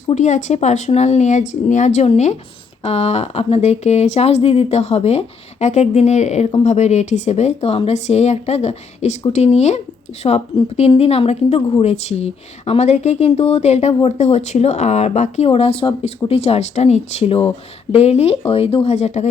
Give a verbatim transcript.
Scooty আছে personal নেওয়ার নেওয়ার জন্যে আপনাদেরকে চার্জ দিয়ে দিতে হবে এক এক দিনের এরকমভাবে রেট হিসেবে। তো আমরা সেই একটা স্কুটি নিয়ে সব তিন দিন আমরা কিন্তু ঘুরেছি। আমাদেরকে কিন্তু তেলটা ভরতে হচ্ছিল আর বাকি ওরা সব স্কুটি চার্জটা নিচ্ছিল ডেইলি ওই দু হাজার টাকা